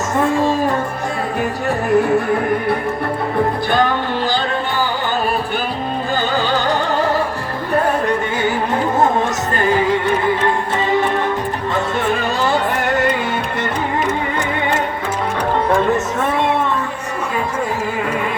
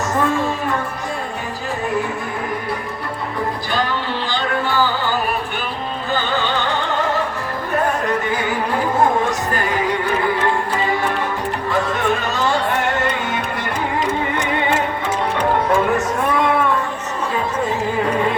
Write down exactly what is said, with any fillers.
Camların altında verdin bu sevgi. Hatırla ey piri o mesut geceyi.